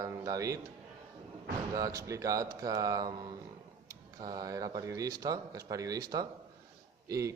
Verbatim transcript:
En David ens ha explicat que, que era periodista, que és periodista, i